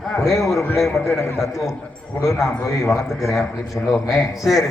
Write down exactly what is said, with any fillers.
ஒரே ஒரு பிள்ளைய மட்டும் எனக்கு தத்துவம் கொடு, நான் போய் வளர்த்துக்கிறேன் அப்படின்னு சொல்லுவோமே. சரி,